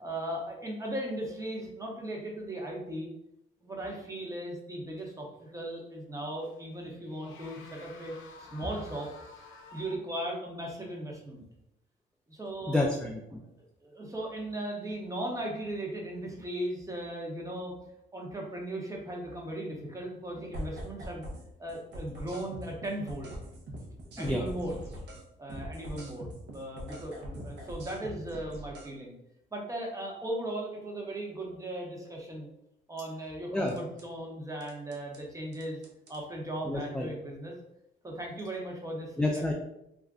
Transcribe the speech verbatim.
Uh, in other industries, not related to the I T, what I feel is the biggest obstacle is now, even if you want to set up a small shop, you require a massive investment. That's So, right. so in uh, the non-I T related industries, uh, you know, entrepreneurship has become very difficult because the investments have uh, uh, grown uh, tenfold and Yeah. even more, uh, and even more. Uh, because uh, so that is uh, my feeling. But uh, uh, overall, it was a very good uh, discussion on uh, your Yeah. comfort zones and uh, the changes after job That's and right. doing business. So thank you very much for this That's right. discussion.